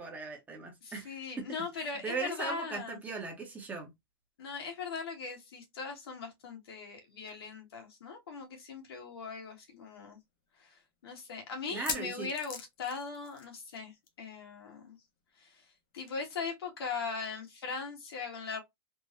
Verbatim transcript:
Ahora, además. Sí, no, pero es verdad. Esa época está piola, qué sé yo. No, es verdad lo que decís, todas son bastante violentas, ¿no? Como que siempre hubo algo así como... No sé, a mí claro, me sí. hubiera gustado, no sé, eh, tipo esa época en Francia con la